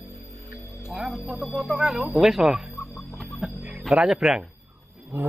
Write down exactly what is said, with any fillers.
Wah, foto-foto kan lo? Wes wah. Ora nyebrang.